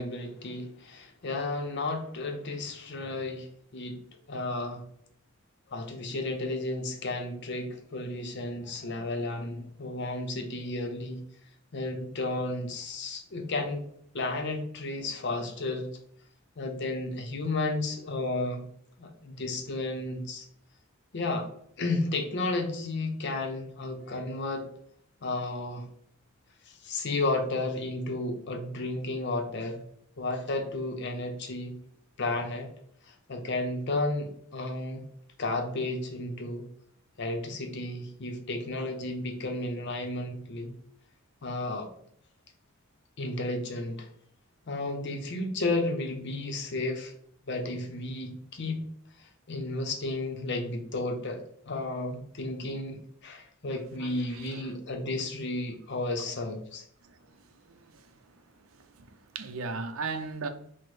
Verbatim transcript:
ability, uh, not uh, destroy it. Uh, artificial intelligence can track pollution level and warm city early. Uh, turns can plant trees faster uh, than humans. Uh, distance, yeah, technology can uh, convert uh, seawater into a drinking water, water to energy planet, uh, can turn um, garbage into electricity if technology become environmentally uh, intelligent. Uh, the future will be safe, but if we keep investing like without uh, thinking, like we will uh, destroy ourselves. Yeah, and